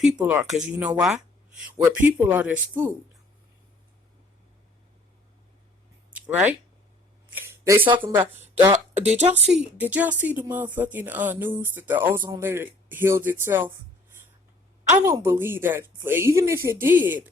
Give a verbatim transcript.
people are, because you know why? Where people are, there's food. Right? They talking about the, did y'all see did y'all see the motherfucking uh, news that the ozone layer healed itself? I don't believe that. Even if it did,